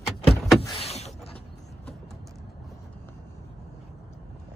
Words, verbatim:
(no speech)